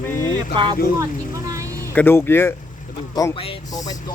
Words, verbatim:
แม่ปลาบุกกินเมื่อไรกระดูกเยอะต้องไปโตไป